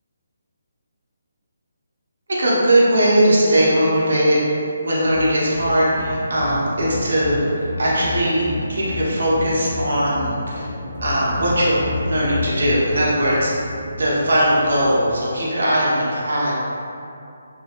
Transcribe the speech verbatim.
think a good way to stay motivated when learning is hard, um, is to actually keep your focus on uh, what you're learning to do. In other words, the final goal. So keep your eye on the prize.